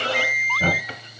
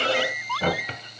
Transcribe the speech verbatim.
(no speech)